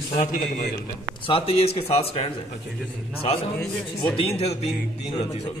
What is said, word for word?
सात ही है, इसके सात स्टैंड है। सात वो तीन थे तो तीन तीन उनतीस।